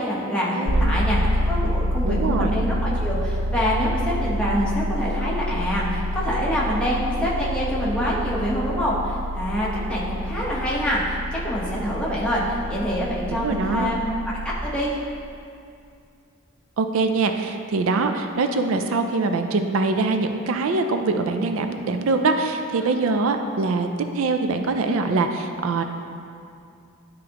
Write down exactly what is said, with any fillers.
làm hiện tại nè, cái công việc của mình đang rất là nhiều, và nếu mà sếp nhìn vào thì sếp có thể thấy là à có thể là mình đang sếp đang giao cho mình quá nhiều việc không, đúng không? À, cách này cũng khá là hay ha, chắc là mình sẽ thử các bạn ơi. Vậy thì các bạn cho mình thêm vài cách nữa đi. Ok nha, thì đó, nói chung là sau khi mà bạn trình bày ra những cái công việc mà bạn đang đảm đảm đương đó, thì bây giờ là tiếp theo thì bạn có thể gọi là uh,